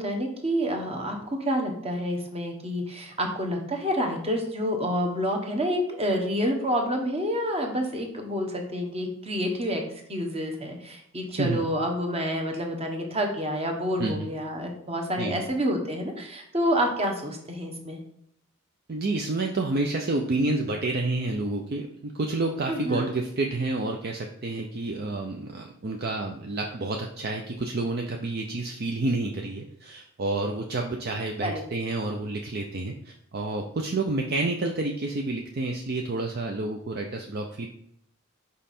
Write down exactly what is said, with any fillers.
होता है ना कि अ, आपको क्या लगता है इसमें कि आपको लगता है राइटर्स जो अ, ब्लॉक है ना एक अ, रियल प्रॉब्लम है या बस एक बोल सकते हैं कि क्रिएटिव एक्सक्यूजेस है कि चलो अब मैं मतलब होता है ना कि थक गया या बोर हुँ, हो हुँ। गया, बहुत सारे जी। ऐसे भी होते हैं ना, तो आप क्या सोचते हैं इसमें? जी, इसमें तो हमेशा से ओपिनियंस बँटे रहे हैं लोगों के। कुछ लोग काफ़ी हम्म। गॉड गिफ्टेड हैं और कह सकते हैं कि अम, अ, उनका लक बहुत अच्छा है कि कुछ लोगों ने कभी ये चीज़ फ़ील ही नहीं करी है और वो जब चाहे बैठते करेक्ट। हैं और वो लिख लेते हैं। और कुछ लोग मैकेनिकल तरीके से भी लिखते हैं, इसलिए थोड़ा-सा लोगों को राइटर्स ब्लॉक फ़ील